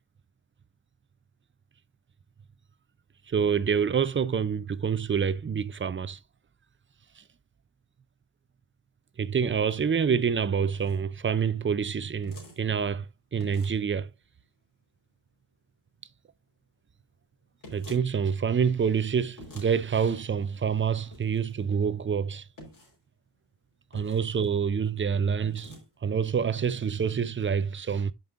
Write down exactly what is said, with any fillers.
So they will also come become so like big farmers. I think I was even reading about some farming policies in in our in Nigeria. I think some farming policies guide how some farmers they used to grow crops and also use their lands and also access resources like some